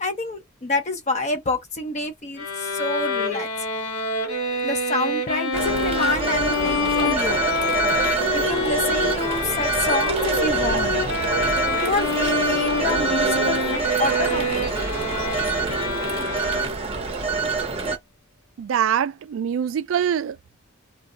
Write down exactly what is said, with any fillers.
I think that is why Boxing Day feels so relaxed. The soundtrack doesn't demand anything from you. You can listen to sad songs if you want. You have made your musical trip automatic. That musical